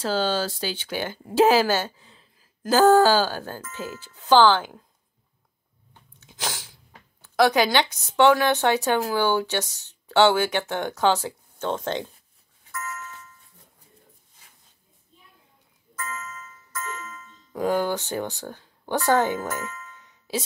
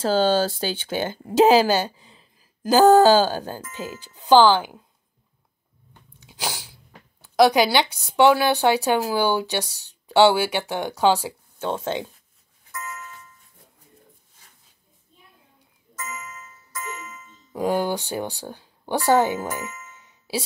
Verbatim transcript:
to stage clear. Damn it. No, event page. Fine. Okay, next bonus item we'll just oh we'll get the classic door thing. Well, we'll see what's the what's that anyway.